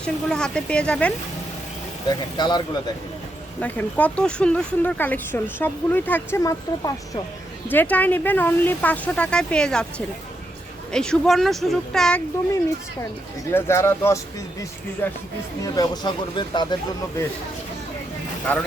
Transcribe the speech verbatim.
কালেকশনগুলো হাতে পেয়ে যাবেন। দেখেন কালারগুলো দেখেন, দেখেন কত সুন্দর সুন্দর কালেকশন, সবগুলোই থাকছে মাত্র পাঁচশো। যেটাই নেবেন অনলি পাঁচশো টাকায় পেয়ে যাচ্ছেন। এই সুবর্ণ সুযোগটা একদমই মিস করেন। এগুলো যারা দশ পিস বিশ পিস একশো পিস নিয়ে ব্যবসা করবে তাদের জন্য বেস্ট, কারণ